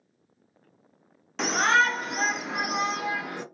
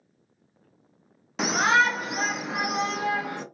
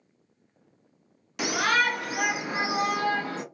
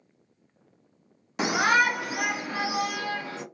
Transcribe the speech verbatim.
(no speech)